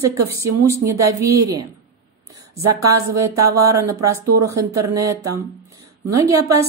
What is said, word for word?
ко всему с недоверием, заказывая товары на просторах интернета. Многие опасаются